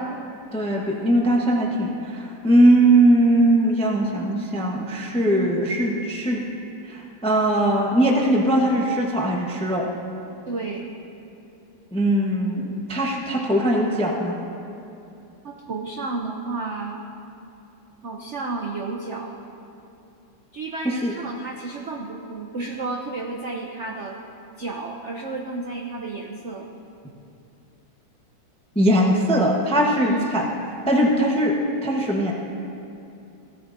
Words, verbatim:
对，因为大山还挺，嗯，让我想想，是是是，呃，你也但是你不知道它是吃草还是吃肉。对，嗯，它是它头上有角吗？它头上的话好像有角，就一般人看到它，其实更不不是说特别会在意它的角，而是会更在意它的颜色。颜色，它是彩，但是它是它是什么颜？